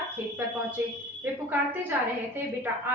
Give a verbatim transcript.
खेत पर पहुंचे। वे पुकारते जा रहे थे, बेटा